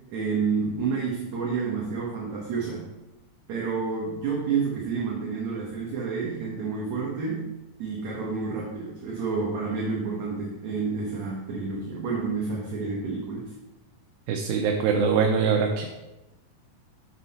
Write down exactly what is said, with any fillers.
en una historia demasiado fantasiosa. Pero yo pienso que sigue manteniendo la esencia de gente muy fuerte y carros muy rápidos. Eso para mí es lo importante en esa trilogía, bueno, en esa serie de películas. Estoy de acuerdo. Bueno, ¿y ahora qué?